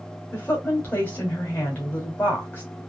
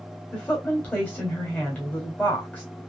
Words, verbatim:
The footman placed in her hand a little box.